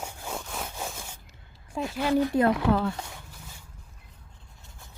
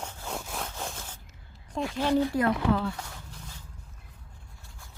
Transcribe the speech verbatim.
ใส่แค่นิดเดียวพอ